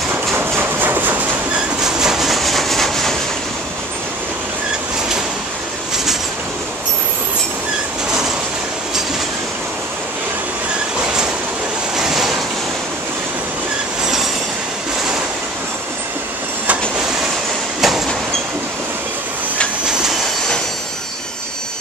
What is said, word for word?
(no speech)